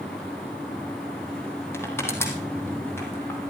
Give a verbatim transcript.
(no speech)